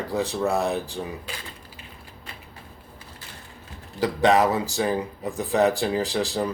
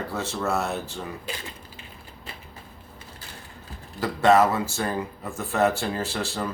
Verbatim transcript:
triglycerides and the balancing of the fats in your system.